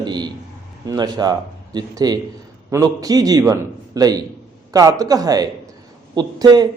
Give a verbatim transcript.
ਦੀ ਨਸ਼ਾ ਜਿੱਥੇ ਮਨੁੱਖੀ ਜੀਵਨ ਲਈ ਘਾਤਕ ਹੈ ਉੱਥੇ